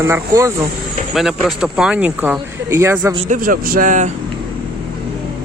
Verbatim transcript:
наркозу. У мене просто паніка. І я завжди вже вже